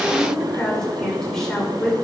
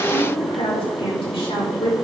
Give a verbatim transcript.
The crowd began to shout with